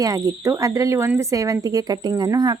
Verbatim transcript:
ಆಗಿತ್ತು. ಅದರಲ್ಲಿ ಒಂದು ಸೇವಂತಿಗೆ ಕಟ್ಟಿಂಗನ್ನು ಹಾಕಿ